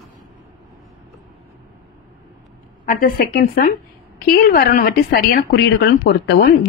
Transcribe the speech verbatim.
அடுத்த second sum கீழ் வரவன பற்றி சரியான குறியீடுகளும் பொருத்தவும்.